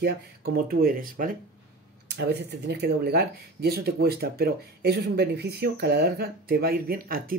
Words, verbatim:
como tú eres, ¿vale? A veces te tienes que doblegar y eso te cuesta, pero eso es un beneficio que a la larga te va a ir bien a ti